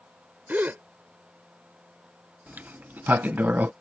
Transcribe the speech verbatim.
Pocket door open.